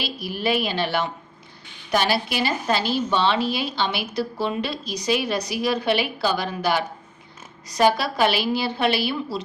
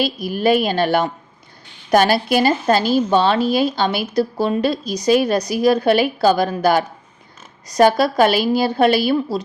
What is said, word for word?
இல்லை எனலாம். தனக்கென தனி பாணியை அமைத்து கொண்டு இசை ரசிகர்களை கவர்ந்தார். சக கலைஞர்களையும்